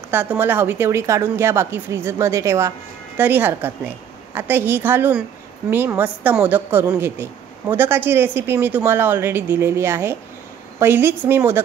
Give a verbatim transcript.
आता तुम्हाला हवी तेवढी काढून घ्या, बाकी फ्रीजमध्ये ठेवा तरी हरकत नाही। आता ही घालून मी मस्त मोदक करून घेते। मोदकाची रेसिपी मी तुम्हाला ऑलरेडी दिलेली आहे, पहिलीच मी मोदक